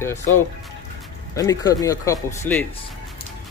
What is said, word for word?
Yeah, so let me cut me a couple slits.